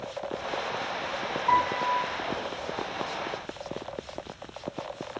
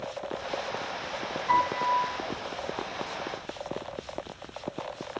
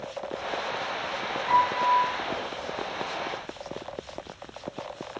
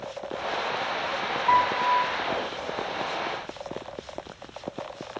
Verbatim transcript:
(no speech)